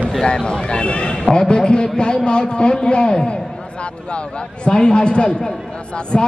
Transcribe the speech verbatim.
और देखिए time out कौन लिया है? साई हॉस्टल।